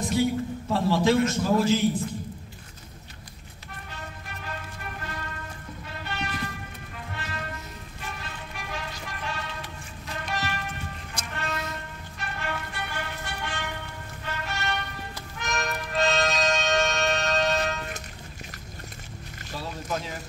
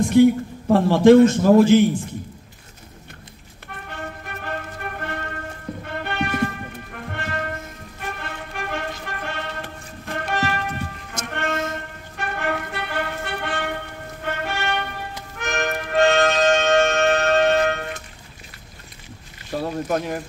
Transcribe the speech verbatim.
Pan Mateusz Małodziński. Szanowny Panie